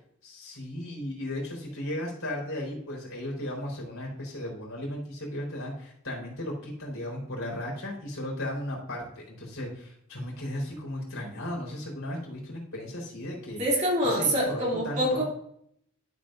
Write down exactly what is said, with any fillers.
Sí, y de hecho si tú llegas tarde ahí, pues ellos, digamos, en una especie de bono alimenticio que ellos te dan, también te lo quitan, digamos, por la racha y solo te dan una parte. Entonces yo me quedé así como extrañado, no sé si alguna vez tuviste una experiencia así de que, Es no como, sé, so- corto como tanto. poco.